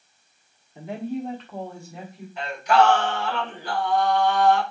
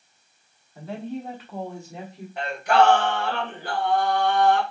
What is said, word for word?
And then he let call his nephew, "O God, I'm not